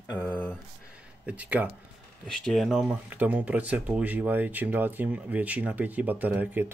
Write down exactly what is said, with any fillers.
Teďka ještě jenom k tomu, proč se používají čím dál tím větší napětí baterek. Je to